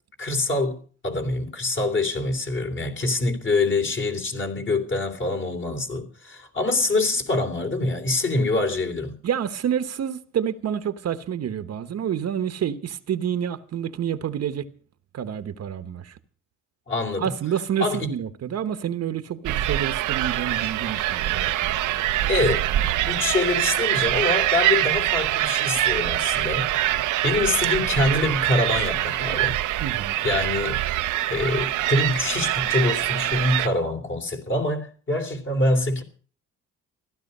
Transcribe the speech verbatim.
Kırsal adamıyım. Kırsalda yaşamayı seviyorum. Yani kesinlikle öyle şehir içinden bir gökdelen falan olmazdı. Ama sınırsız param var değil mi ya? İstediğim gibi harcayabilirim. Ya sınırsız demek bana çok saçma geliyor bazen. O yüzden hani şey istediğini aklındakini yapabilecek kadar bir param var. Anladım. Aslında Abi sınırsız bir noktada ama senin öyle çok uç şeyler istemeyeceğini bildiğim için böyle yapıyorum. evet, üç şeyler istemeyeceğim ama ben de daha farklı bir şey istiyorum aslında. Benim istediğim kendime bir karavan yapmak abi. Hı hı. Yani e, tabii hiç bütçe dostu bir şey değil karavan konsepti ama gerçekten ben